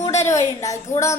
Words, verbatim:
കൂടെ ഒരു വഴി ഉണ്ടാകും. കൂടെ